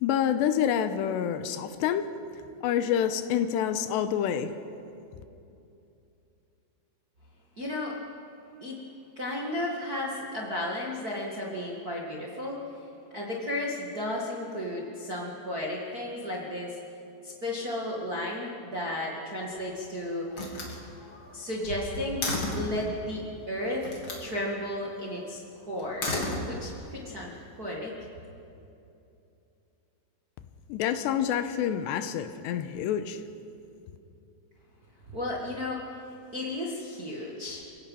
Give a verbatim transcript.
But does it ever solve them? Or just intense all the way? You know, it kind of has a balance that ends up being quite beautiful. And the curse does include some poetic things like this special line that translates to suggesting let the earth tremble in its core, which could sound poetic. That sounds actually massive and huge. Well, you know, it is huge.